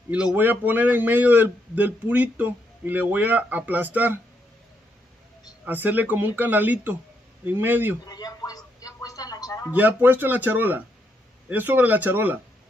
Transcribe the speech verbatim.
y lo voy a poner en medio del, del purito y le voy a aplastar, hacerle como un canalito en medio. Pero ya, pues, ya puesto en la charola. Ya puesto en la charola, es sobre la charola.